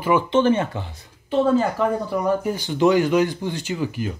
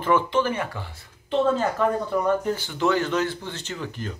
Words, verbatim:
Controlo toda a minha casa. Toda a minha casa é controlada pelos dois, dois dispositivos aqui, ó.